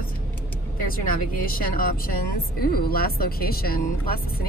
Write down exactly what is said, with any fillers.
There's your navigation options. Ooh, last location, last destination.